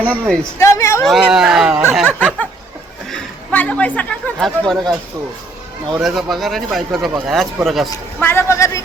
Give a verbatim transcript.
माझा पैसा काय हाच फरक असतो, नवऱ्याचा पगार आणि बायकोचा पगार हाच फरक असतो. माझा पगार